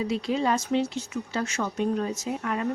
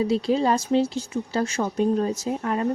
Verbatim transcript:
এদিকে last minute কিছু টুকটাক শপিং রয়েছে আর আমি